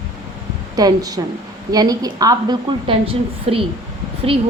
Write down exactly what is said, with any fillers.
tension, यानी कि आप बिल्कुल टेंशन फ्री फ्री